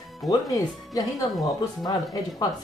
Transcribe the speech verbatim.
por mês, e a renda anual aproximada é de quatrocentos